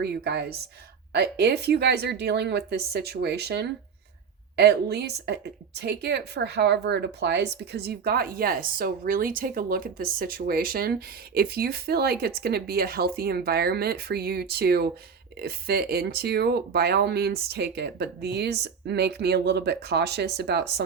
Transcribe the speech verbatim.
you guys. Uh, if you guys are dealing with this situation, at least uh, take it for however it applies, because you've got yes. So really take a look at this situation. If you feel like it's going to be a healthy environment for you to fit into, by all means take it. But these make me a little bit cautious about some